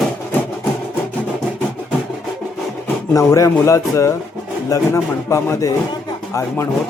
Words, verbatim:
नवऱ्या मुलाचं लग्न मंडपामध्ये आगमन होत